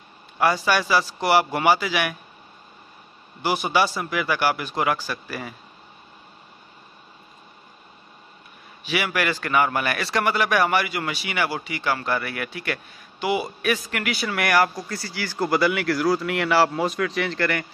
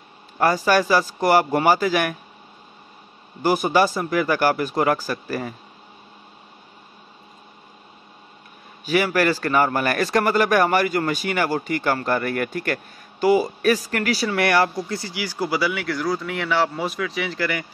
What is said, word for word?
आहिस्ता आहिस्ता इसको आप घुमाते जाएं, दो सौ दस एम्पेयर तक आप इसको रख सकते हैं। ये एम्पेयर इसके नॉर्मल है। इसका मतलब है हमारी जो मशीन है वो ठीक काम कर रही है। ठीक है, तो इस कंडीशन में आपको किसी चीज़ को बदलने की ज़रूरत नहीं है, ना आप मॉसफेट चेंज करें